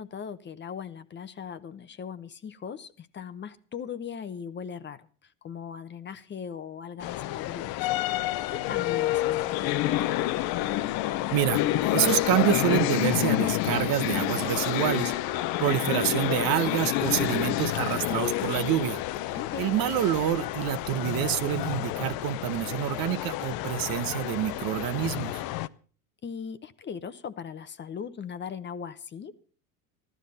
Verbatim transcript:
Notado que el agua en la playa donde llevo a mis hijos está más turbia y huele raro, como a drenaje o algas podridas. ¿Qué cambios en estos detalles? Mira, esos cambios suelen deberse a descargas de aguas residuales, proliferación de algas o sedimentos arrastrados por la lluvia. El mal olor y la turbidez suelen indicar contaminación orgánica o presencia de microorganismos. ¿Y es peligroso para la salud nadar en agua así?